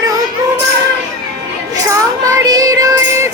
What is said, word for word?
সবারই রয়েছে